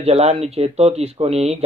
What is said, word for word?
జలాన్ని చేత్తో తీసుకొని